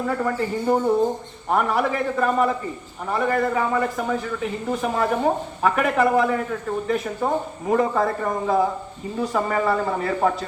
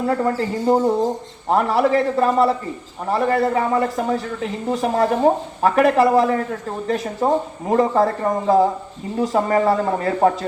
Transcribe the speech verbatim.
ఉన్నటువంటి హిందువులు ఆ నాలుగైదు గ్రామాలకి ఆ నాలుగైదు గ్రామాలకు సంబంధించినటువంటి హిందూ సమాజము అక్కడే కలవాలి అనేటువంటి ఉద్దేశంతో మూడో కార్యక్రమంగా హిందూ సమ్మేళనాన్ని మనం ఏర్పాటు